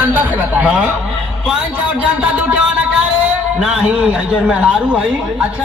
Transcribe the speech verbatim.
जनता से बता। हाँ पाँच और जनता दूटे वाला का रे नहीं है जो मेहरारू है। अच्छा